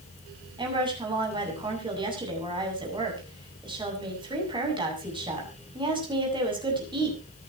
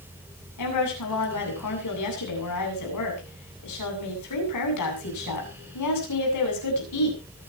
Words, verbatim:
Ambrose came along by the cornfield yesterday where I was at work. He showed me three prairie dogs he'd shot. He asked me if they was good to eat.